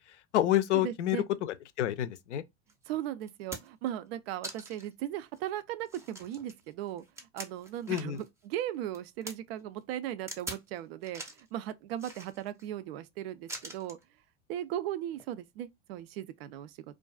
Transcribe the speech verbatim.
まあ、おおよそ決めるそうですね。ことができてはいるんですね。そうなんですよ。まあ、なんか私、全然働かなくてもいいんですけど、あの、なんだろう、うんうん。ゲームをしてる時間がもったいないなって思っちゃうので、まあ、は頑張って働くようにはしてるんですけど、で、午後にそうですね、そういう静かなお仕事